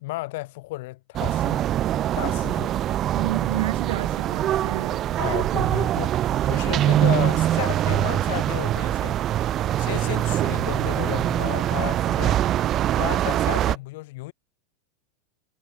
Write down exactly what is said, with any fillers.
马尔代夫或者是塔斯塔斯，我是那个私下在那个先先去马尔代夫，马尔代夫不就是永远